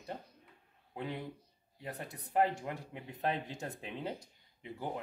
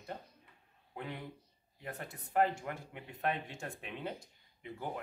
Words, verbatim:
When you, you are satisfied, you want it maybe five liters per minute, you go on